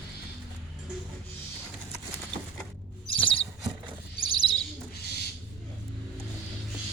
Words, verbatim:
(no speech)